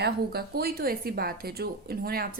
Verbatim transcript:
होगा, कोई तो ऐसी बात है जो इन्होंने आपसे